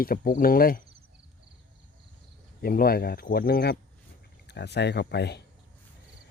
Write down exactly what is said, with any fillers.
กระปุกหนึ่งเลยเตรียมร้อยกับขวดหนึ่งครับใส่เข้าไป